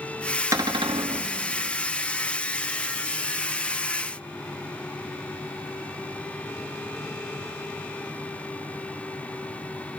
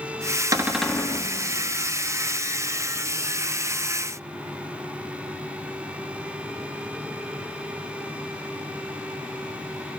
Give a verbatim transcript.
(no speech)